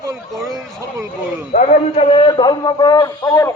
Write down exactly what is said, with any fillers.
সবল করুন সবল করুন আগামীকালে ধর্মঘট সবল